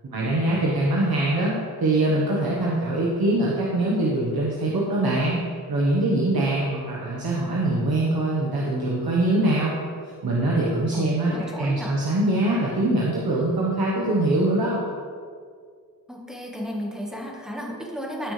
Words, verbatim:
Ngoài đánh giá trên trang bán hàng đó, thì, à, mình có thể tham khảo ý kiến ở các nhóm tiêu dùng trên Facebook đó bạn, rồi những cái diễn đàn hoặc là bạn sẽ hỏi người quen coi người ta thường dùng coi như thế nào. Mình á thì cũng xem Ồ, á các đúng chuẩn trang nhỉ? so sánh giá và chứng nhận chất lượng công khai của thương hiệu nữa đó. OK, cái này mình thấy giá khá là hữu ích luôn đấy bạn ạ.